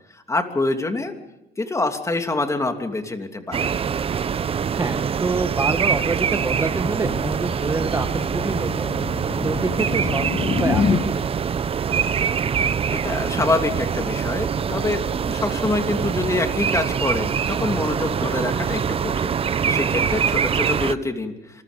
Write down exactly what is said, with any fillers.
আর প্রয়োজনে কিছু অস্থায়ী সমাধানও আপনি বেছে নিতে পারেন। হ্যাঁ, তো বারবার অগ্রাধিকার বদলাতে হলে মনোযোগ ধরে রাখাটা আসলে কঠিন হয়ে যায়। তো এক্ষেত্রে সহজ উপায় আছে কি? এটা স্বাভাবিক একটা বিষয়। তবে সবসময় কিন্তু যদি একই কাজ করেন, তখন মনোযোগ ধরে রাখাটা একটু কঠিন। সেক্ষেত্রে ছোট, ছোট বিরতি নিন।